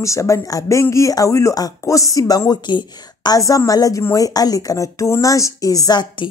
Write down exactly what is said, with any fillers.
Shabani abengi awilo akosi bango ke aza maladi moye aleka na tournage ezate.